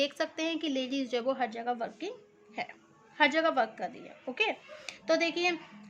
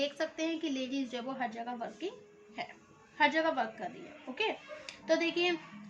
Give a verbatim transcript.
देख सकते हैं कि लेडीज़ जो वो हर जगह वर्किंग है, हर जगह वर्क कर रही है। ओके, तो देखिए